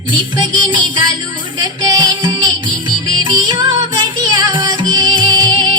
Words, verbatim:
ලිපගිනි දලුඩට එන්නේ ගිනි දෙවියෝ වැඩියා වගේ